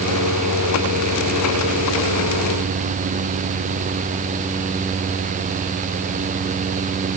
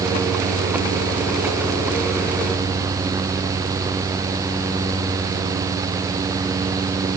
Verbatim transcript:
(no speech)